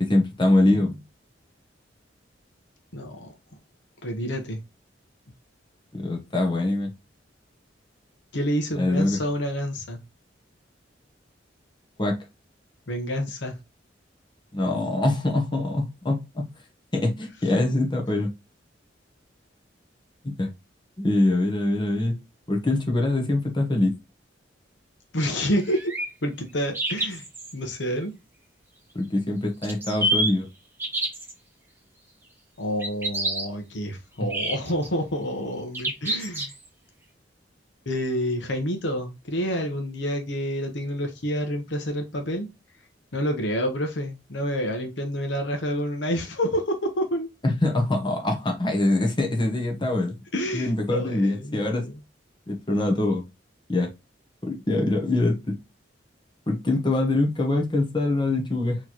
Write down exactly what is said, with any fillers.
que siempre está molido. No, retírate. Pero está bueno igual. ¿Qué le hizo un ganso a una gansa? Cuac. Venganza. No. Ya ese está bueno. Mira, mira, mira, mira, mira. ¿Por qué el chocolate siempre está feliz? ¿Por qué? Porque está... no sé, él. Porque siempre está en estado sólido. Oh, qué fome. Eh, Jaimito, ¿crees algún día que la tecnología reemplazará el papel? No lo creo, profe. No me veo limpiándome la raja con un iPhone. ese, ese, ese sí que está bueno. Sí, mejor de bien. Si ahora se destronó todo. Ya. Porque, mira, mira este. ¿Por qué el tomate nunca puede alcanzar una lechuga?